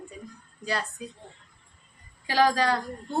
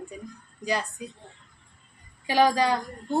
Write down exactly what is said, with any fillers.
ಜಾಸ್ತಿ ಕೆಲವುದ